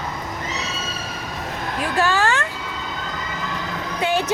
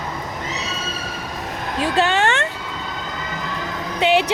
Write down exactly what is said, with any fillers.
Yuga? Teja?